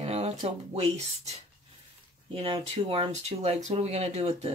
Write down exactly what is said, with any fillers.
You know, it's a waist. You know, two arms, two legs. What are we going to do with this?